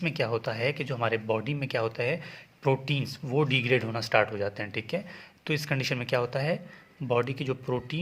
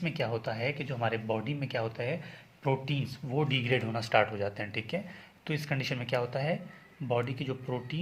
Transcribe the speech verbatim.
में क्या होता है कि जो हमारे बॉडी में क्या होता है, प्रोटीन्स वो डिग्रेड होना स्टार्ट हो जाते हैं, ठीक है। तो इस कंडीशन में क्या होता है, बॉडी की जो प्रोटीन